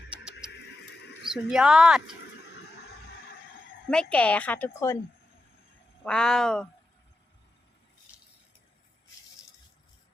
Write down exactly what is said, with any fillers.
สุดยอดไม่แก่ค่ะทุกคนว้าว